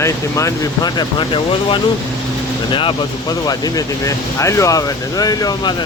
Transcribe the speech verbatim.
અહીંથી માંડવી ફાંટે ફાંટે ઓરવાનું અને આ બધું ફરવા ધીમે ધીમે હાલ્યો આવે ને જોઈ લો અમારે